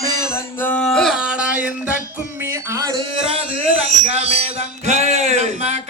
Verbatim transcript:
தங்கம் ஆடா இந்த கும்மி ஆடுறது தங்கமே தங்க